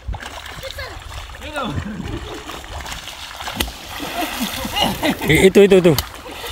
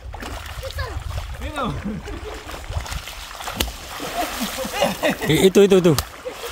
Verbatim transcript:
Itu itu itu.